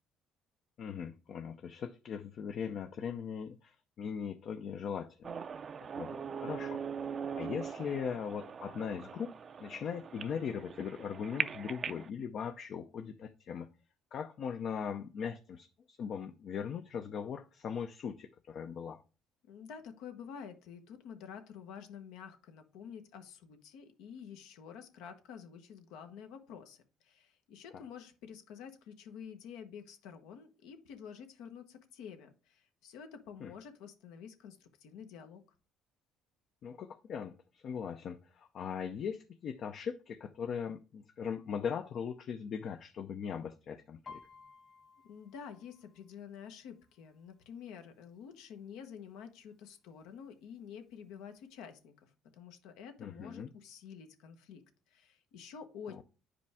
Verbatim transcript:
Мгм. Понял. То есть всё-таки в время от времени мини-итоги желательно. Понял. Хорошо. А если вот одна из групп начинает игнорировать агр аргументы другой или вообще уходит от темы, как можно мягким способом вернуть разговор к самой сути, которая была? М, Да, такое бывает, и тут модератору важно мягко напомнить о сути и еще раз кратко озвучить главные вопросы. Еще ты Так. можешь пересказать ключевые идеи обеих сторон и предложить вернуться к теме. Все это Хм. поможет восстановить конструктивный диалог. Ну, как вариант, согласен. А есть какие-то ошибки, которые, м, скажем, модератору лучше избегать, чтобы не обострять конфликт? М, Да, есть определенные ошибки. Например, э, лучше не занимать чью-то сторону и не перебивать участников, потому что это может Мгм. усилить конфликт. Еще очень Так.